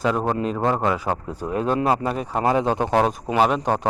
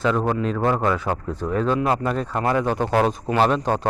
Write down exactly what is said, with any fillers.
উপর নির্ভর করে সব কিছু। এই জন্য আপনাকে খামারে যত খরচ কমাবেন তত